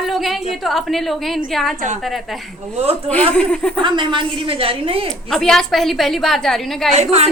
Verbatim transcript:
लोग हैं, ये तो अपने लोग हैं, इनके यहाँ चलता रहता है वो थोड़ा। हाँ मेहमानगिरी में जा रही ना ये, अभी आज पहली पहली बार जा रही हूँ ना गाइस।